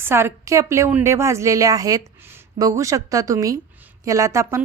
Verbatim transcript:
सारखे आपले उंडे भाजलेले आहेत, बघू शकता तुम्ही. याला आता आपण